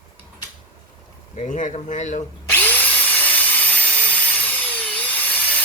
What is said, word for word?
Điện hai trăm hai mươi luôn.